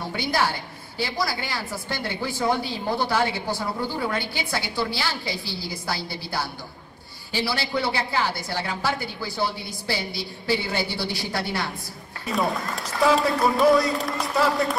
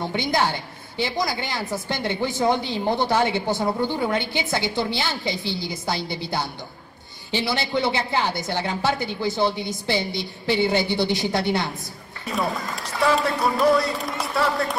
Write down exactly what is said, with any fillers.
non brindare. E è buona creanza spendere quei soldi in modo tale che possano produrre una ricchezza che torni anche ai figli che stai indebitando. E non è quello che accade se la gran parte di quei soldi li spendi per il reddito di cittadinanza. State con noi, state con